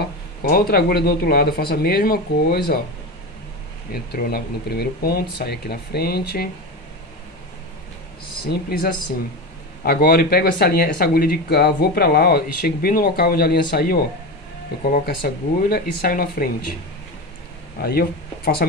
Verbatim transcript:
Com a outra agulha do outro lado eu faço a mesma coisa, ó. Entrou na, no primeiro ponto, sai aqui na frente. Simples assim. Agora eu pego essa linha, essa agulha de cá, vou pra lá, ó, e chego bem no local onde a linha saiu, ó. Eu coloco essa agulha e saio na frente. Aí eu faço a